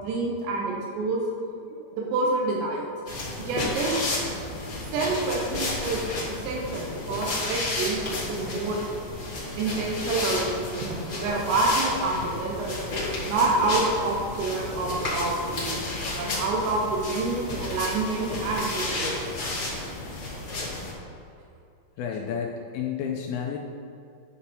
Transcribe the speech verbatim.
reach and expose the personal designs. Yet this self-perception is essential because it leads to more intentional learning, where what is confidence not out of fear or caution, but out of the genuine alignment and interest. Right, that intentionality